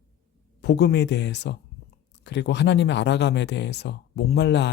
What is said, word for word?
복음에 대해서, 그리고 하나님의 알아감에 대해서 목말라